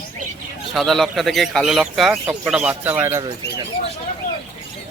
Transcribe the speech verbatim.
সাদা লক্কা থেকে কালো লক্কা সবকটা বাচ্চা পায়রা রয়েছে এখানে।